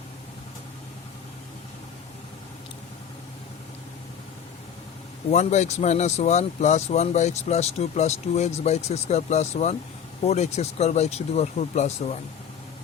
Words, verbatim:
one by x minus one plus one by x plus two plus two x by x square plus one four x square by x to the power four plus one.